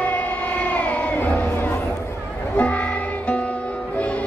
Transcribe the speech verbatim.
(no speech)